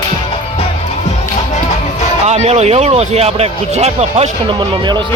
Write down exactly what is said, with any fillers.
આ મેળો એવડો છે, આપણે ગુજરાતનો ફર્સ્ટ નંબરનો મેળો છે.